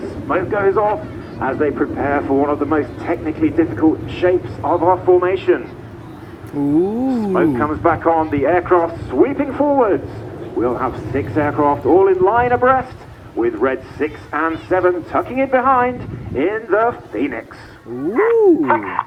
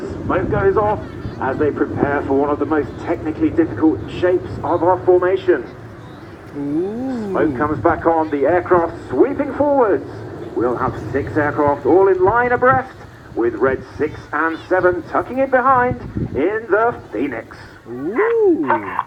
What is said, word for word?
Smoke goes off as they prepare for one of the most technically difficult shapes of our formation. Ooh. Smoke comes back on, the aircraft sweeping forwards. We'll have six aircraft all in line abreast, with red six and seven tucking in behind in the Phoenix. Ooh.